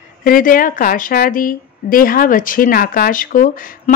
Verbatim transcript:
हृदयाकाशादि देहावच्छिन्न आकाश को